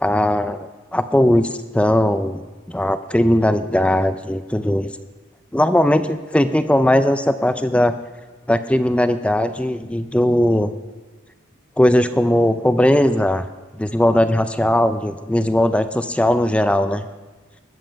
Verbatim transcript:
a, a poluição, a criminalidade, tudo isso. Normalmente criticam mais essa parte da, da criminalidade e do coisas como pobreza, desigualdade racial, de- desigualdade social no geral, né?